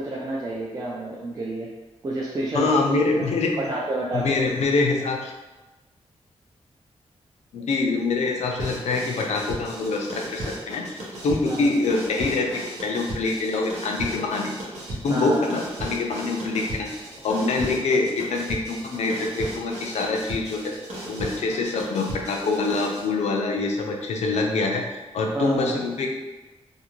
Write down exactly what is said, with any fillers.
रखना चाहिए क्या उनके लिए कुछ स्पेशल हाँ रूल्स मेरे मेरे पटाखे वटाखे। मेरे मेरे हिसाब जी, मेरे हिसाब से लगता है कि पटाखों का हम व्यवस्था कर सकते हैं। तुम क्योंकि अ, कह ही रहे थे कि पहले उनको लेके जाओगे आंधी के बहाने, तुम वो हाँ करना, आंधी के बहाने उनको लेके आना। और मैं देखिए इधर देख लूँगा मैं इधर देखूँगा कि सारा चीज़ जो है वो अच्छे से सब पटाखों वाला, फूल वाला ये सब अच्छे से लग गया है और तुम बस हाँ। उनपे